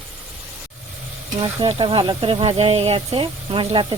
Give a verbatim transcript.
মশলাটা ভালো করে ভাজা হয়ে গেছে, মশলাতে